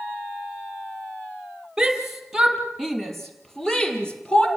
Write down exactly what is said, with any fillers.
Mister Penis, please point